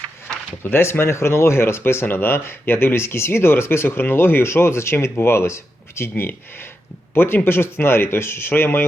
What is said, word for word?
Тобто десь в мене хронологія розписана, да? Я дивлюсь якісь відео, розписую хронологію, що за чим відбувалось в ті дні. Потім пишу сценарій, тобто що я маю